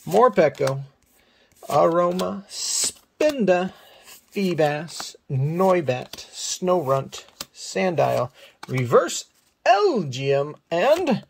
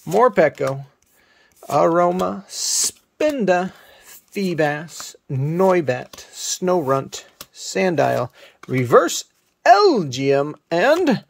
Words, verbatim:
Morpeko, Aroma, Spinda, Feebas, Noibat, Snorunt, Sandile, Reverse Elgium, and